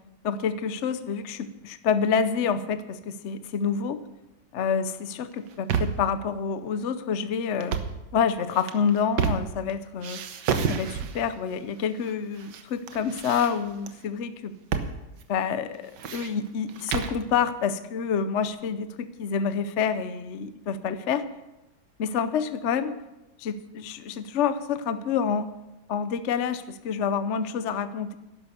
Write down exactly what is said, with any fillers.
dans quelque chose, vu que je suis je suis pas blasée, en fait, parce que c'est c'est nouveau, heu, c'est sûr que, bah, peut-être par rapport aux aux autres, je vais, heu, ouais, je vais être à fond dedans, heu, ça va être, heu, ça va être super, quoi. Il y a il y a quelques trucs comme ça où c'est vrai que, bah, eux, ils ils ils se comparent parce que, heu, moi, je fais des trucs qu'ils aimeraient faire et ils peuvent pas le faire. Mais ça n'empêche que quand même, j'ai j j'ai toujours l'impression d'être un peu en en décalage parce que je vais avoir moins de choses à raconter.